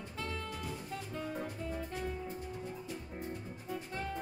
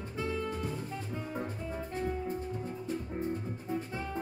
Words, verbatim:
(no speech)